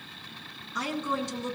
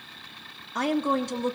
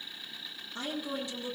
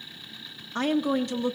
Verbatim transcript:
I am going to look